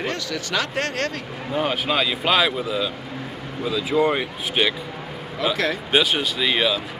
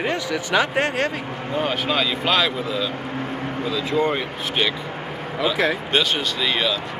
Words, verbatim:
It is. It's not that heavy. No, it's not. You fly it with a with a joystick. Okay. Uh, this is the uh,